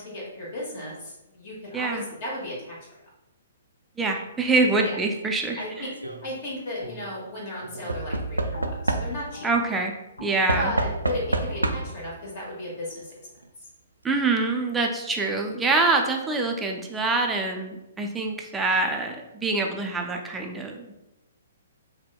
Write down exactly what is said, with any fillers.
to get for your business, you can Yeah. obviously that would be a tax write-off. Yeah, it would Yeah. be for sure. I think I think that, you know, when they're on sale, they're like three hundred bucks, so they're not cheap. Okay, yeah. But but it it could be a tax write-off 'cause that would be a business expense. Mhm, that's true. Yeah, I'll definitely look into that, and I think that being able to have that kind of